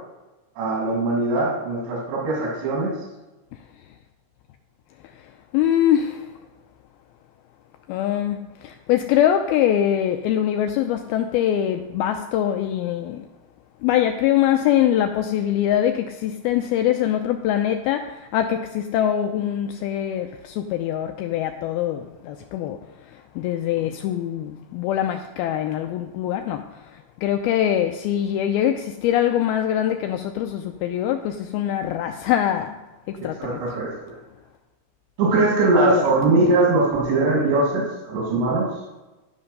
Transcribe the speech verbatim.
a la humanidad, nuestras propias acciones? Mm, um, pues creo que el universo es bastante vasto y vaya, creo más en la posibilidad de que existan seres en otro planeta a que exista un ser superior que vea todo así como desde su bola mágica en algún lugar, no. Creo que si llega a existir algo más grande que nosotros o superior, pues es una raza extraterrestre. ¿Tú crees que las hormigas nos consideran dioses, los humanos?